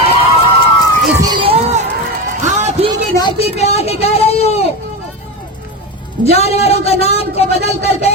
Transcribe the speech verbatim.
इसीलिए आप ही की धरती पे आके कह रही हूँ, जानवरों का नाम को बदल करके